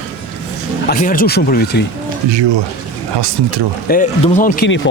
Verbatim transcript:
A ke ka dëgjuar shumë për vitri? Jo, as një tro. E, do më thonë kini po.